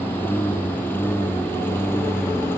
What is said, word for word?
(no speech)